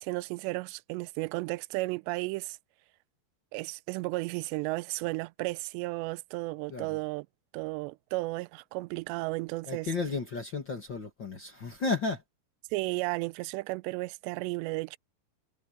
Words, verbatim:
siendo sinceros, en este contexto de mi país es, es un poco difícil, ¿no? A veces suben los precios, todo, Claro. todo, todo, todo es más complicado, Ahí entonces, tienes la inflación tan solo con eso. sí, ya la inflación acá en Perú es terrible, de hecho.